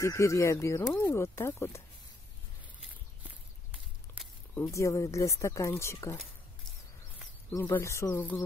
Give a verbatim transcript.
Теперь я беру и вот так вот делаю для стаканчика небольшую глубину.